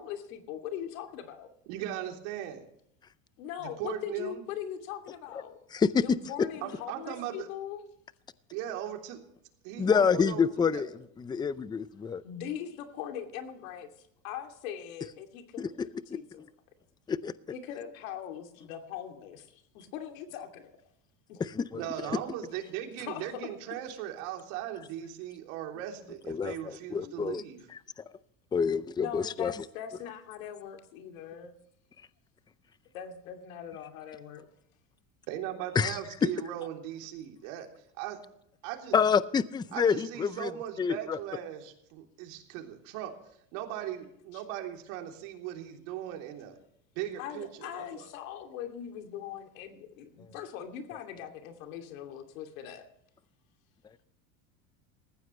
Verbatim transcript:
homeless people. What are you talking about? You gotta understand. No, Deporting what did you? Them. What are you talking about? Deporting I'm, homeless I'm talking about people? The, yeah, over to. He no, he deported the immigrants, bro. He's deporting immigrants. I said that he could Jesus Christ. He could have housed the homeless. What are you talking about? No, the homeless they they getting they're getting transferred outside of D C or arrested if they refuse to leave. Oh, yeah, no, that's, that's not how that works either. That's that's not at all how that works. They not about to have Skid Row in D C. That I I just uh, I just see so much backlash from it's because of Trump. Nobody nobody's trying to see what he's doing in a bigger I, picture. I saw what he was doing, and first of all, you kind of got the information a little twisted up.